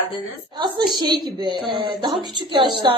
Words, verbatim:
Aslında şey gibi, e, daha küçük yaşlar